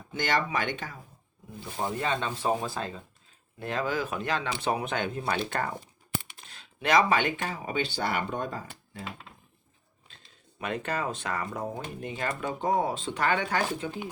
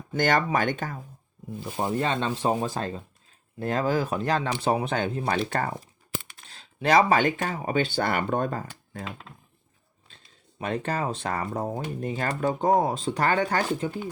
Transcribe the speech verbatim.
นี่ครับหมายเลขเก้าขออนุญาตนำซองมาใส่ก่อนนะครับเออขออนุญาตนำซองมาใส่ที่หมายเลขเก้านะครับหมายเลขเก้าเอาไปสามร้อยบาทนะครับหมายเลขเก้าสามร้อยนี่ครับแล้วก็สุดท้ายและท้ายสุดครับพี่